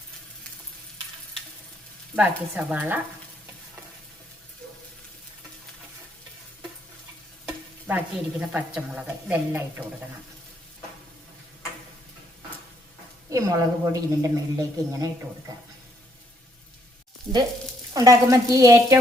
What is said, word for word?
ബാക്കി സവാള, ബാക്കിയിരിക്കുന്ന പച്ചമുളക് ഇതെല്ലാം ഇട്ട് കൊടുക്കണം. ഈ മുളക് പൊടി ഇതിൻ്റെ മുകളിലേക്ക് ഇങ്ങനെ ഇട്ട് കൊടുക്കാം. ഇത് ഉണ്ടാക്കുമ്പോൾ തീ ഏറ്റവും